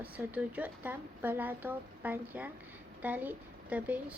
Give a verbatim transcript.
setuju tanpa lato panjang tali tebing